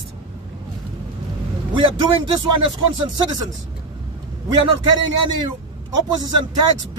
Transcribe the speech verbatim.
We are doing this one as concerned citizens. We are not carrying any opposition tags.